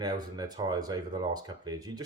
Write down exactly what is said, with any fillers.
nails in their tyres over the last couple of years. You just